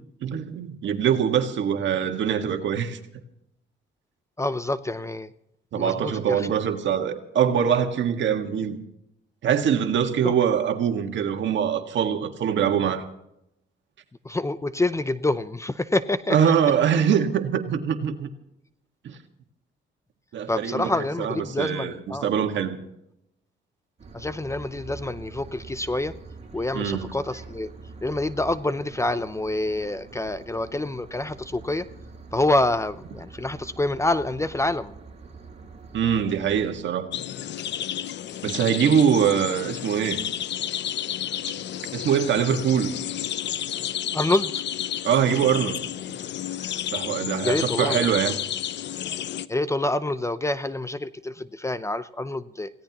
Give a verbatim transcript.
يبلغوا بس والدنيا هتبقى كويسه. اه بالظبط يعني. سبعتاشر مظبوط كده. تمنتاشر ساعه، اكبر واحد فيهم كام مين؟ تحس ان فيندوسكي هو ابوهم كده، هم اطفال اطفاله بيلعبوا معاه. وتشيزني جدهم. اه لا فريق فبصراحه مضحك ريال الصراحه، مدريد بس لازما اه مستقبلهم حلو. انا شايف ان ريال مدريد لازما يفك الكيس شويه ويعمل امم صفقات. اصل ريال مدريد ده اكبر نادي في العالم، وك لو اتكلم كناحيه تسويقيه فهو يعني في ناحيه تسويقيه من اعلى الانديه في العالم. امم دي حقيقه الصراحه. بس هيجيبوا آه، اسمه ايه اسمه ايه بتاع ليفربول. ارنولد. اه هيجيبوا ارنولد. ده حو- يا ده ريت صفقه والله. حلوه يعني. يا ريت والله ارنولد لو جاي يحل مشاكل كتير في الدفاع. يعني عارف ارنولد